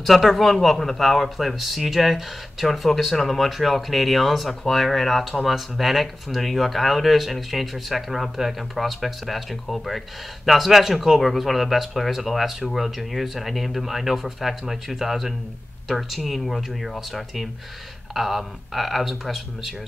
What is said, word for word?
What's up, everyone? Welcome to the Power Play with C J. Today I want to focus in on the Montreal Canadiens acquiring uh, Tomas Vanek from the New York Islanders in exchange for a second-round pick and prospect Sebastian Kohlberg. Now, Sebastian Kohlberg was one of the best players at the last two World Juniors, and I named him, I know for a fact, in my two thousand thirteen World Junior All-Star team. Um, I, I was impressed with him this year.